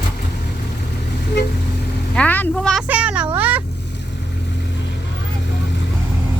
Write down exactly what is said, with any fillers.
งานผู้ว่าแซวเราเออ